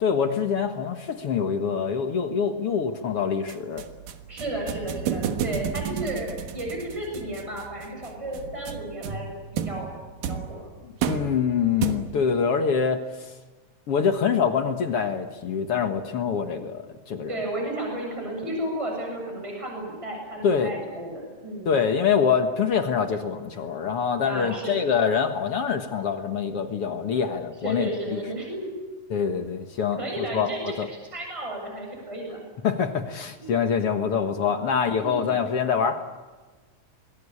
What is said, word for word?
对，我之前好像是听有一个又又又又创造历史。是的，是的，是的，对，它就是也就是这几年吧，反正至少这三五年来比较比较火。嗯，对对对，而且我就很少关注近代体育，但是我听说过这个这个人。对，我也是想说你可能听说过，虽然说可能没看过比赛，看比赛之类的。嗯、对，因为我平时也很少接触网球，然后但是这个人好像是创造什么一个比较厉害的国内的历史。对对对，行，不错不错。猜到了，还是可以的。行行行，不错不错，那以后咱有时间再玩。